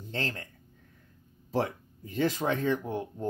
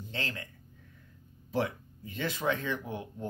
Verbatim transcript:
name it. But this right here will, will